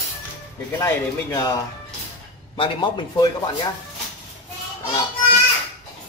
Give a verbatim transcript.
Thì cái này để mình uh, mang đi móc mình phơi các bạn nhé.